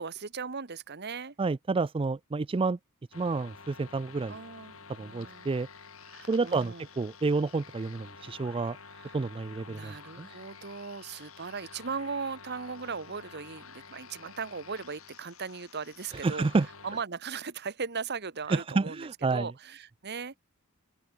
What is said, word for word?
忘れちゃうもんですかね。はい、ただその、ま、いちまんいちまん数千単語ぐらい多分覚えてて、それだとあのうん。結構英語の本とか読むのに支障がほとんどないレベルなんなるすね。ほど、素晴らいちまんご単語ぐらい覚えるといいんで、ま、いちまん単語覚えればいいって簡単に言うとあれですけど、ま、まあ、なかなか大変な作業ではあると思うんですけど、はい。ね。